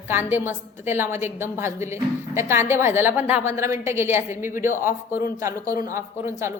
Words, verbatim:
कांदे मस्त तेलामध्ये एकदम भाजू दिले. त्या कांदे भाजायला पण दहा पंधरा मिनटं गेली असेल. मी व्हिडिओ ऑफ करून चालू करून ऑफ करून चालू